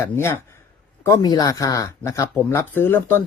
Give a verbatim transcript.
แบบเนี้ยก็มีราคานะครับผมรับซื้อเริ่มต้น